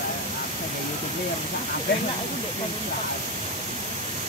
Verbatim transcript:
YouTube yang bisa